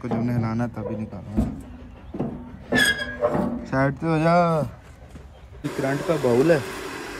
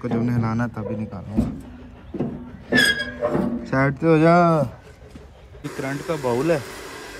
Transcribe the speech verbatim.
को जब नहलाना तभी निकालूंगा। साइड पे हो जा। करंट का बाउल है,